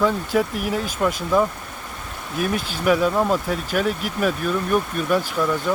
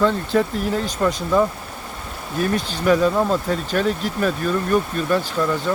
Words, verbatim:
Efendim Ketli yine iş başında. Giymiş çizmelerini ama tehlikeli, gitme diyorum, yok diyor, ben çıkaracağım.